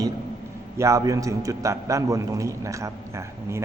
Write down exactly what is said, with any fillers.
ยาวไปจนถึงจุดตัดด้านบนตรงนี้นะครับอ่ะตรงนี้นะ